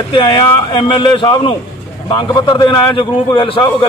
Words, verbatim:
ਤੇ ਆਇਆ M L A ਸਾਹਿਬ ਨੂੰ ਮੰਗ ਪੱਤਰ ਦੇਣ ਆਇਆ ਜਗਰੂਪ ਗਿੱਲ ਸਾਹਿਬ